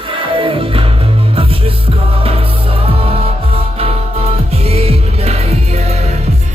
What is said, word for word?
A wszystko